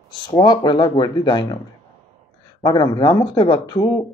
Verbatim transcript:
სხვა ყველა გვერდი დაინომრება. მაგრამ რა მოხდება თუ